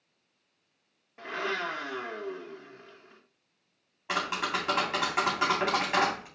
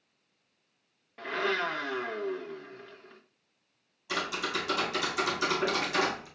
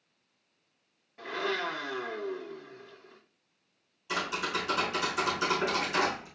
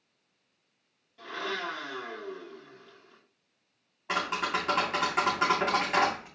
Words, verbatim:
(no speech)